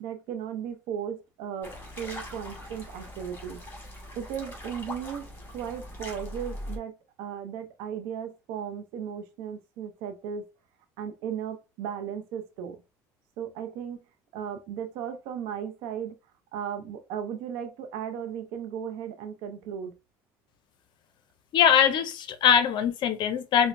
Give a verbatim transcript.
that cannot be forced uh, through constant activity. It is in these quiet pauses that uh, that ideas forms, emotions settles, and inner balance is stored. So I think uh, that's all from my side. Uh, w- uh, would you like to add, or we can go ahead and conclude? Yeah, I'll just add one sentence that